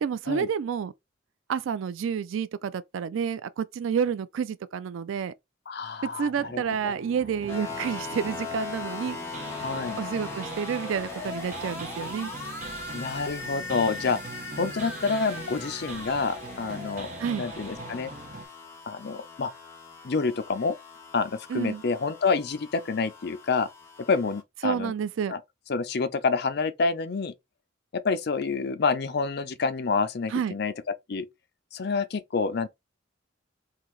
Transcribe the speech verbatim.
でもそれはい。でも、朝のじゅうじとかだったらね、あ、こっちの夜のくじとかなので、普ああ、通だったなるほど。ら家でゆっくりしてる時間なのに、はい。お仕事してるみたいなことになっちゃうんですよね。なるほど。じゃあ、ほんとだったらご自身が、あの、はい。なんて言うんですかね、あの、ま、夜とかも、あの、うん。含めて、ほんとはいじりたくないっていうか、やっぱりもう、そうなあの、んです。あ、その仕事から離れたいのに、やっぱりそういう、ま、日本の時間にも合わせなきゃいはい。けないとかっていう、それは結構なん